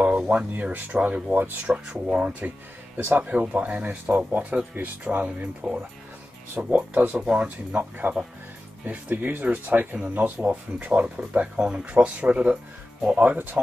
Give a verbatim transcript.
A one-year Australia-wide structural warranty is upheld by Anastar Water, the Australian importer. So what does a warranty not cover? If the user has taken the nozzle off and tried to put it back on and cross-threaded it, or over time